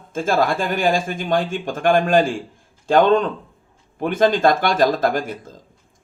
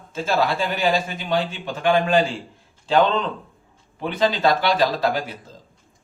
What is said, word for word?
त्याच्या राहत्या घरी आल्यास त्याची माहिती पथकाला मिळाली. त्यावरून पोलिसांनी तात्काळ त्याला ताब्यात घेतलं.